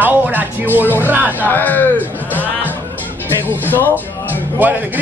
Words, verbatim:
Ahora, chibolo rata. ¿Te gustó? ¿Cuál es el